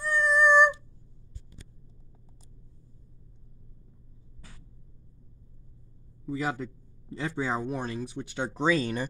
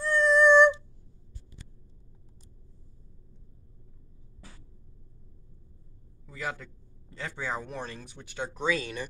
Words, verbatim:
We got the F B I warnings, which are green.